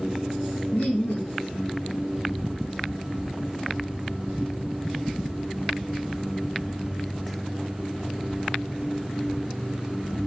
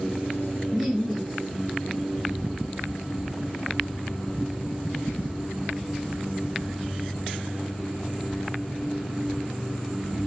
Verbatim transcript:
(no speech)